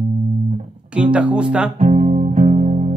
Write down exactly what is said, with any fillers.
quinta justa,